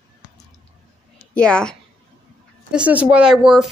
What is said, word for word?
Yeah. This is what I wore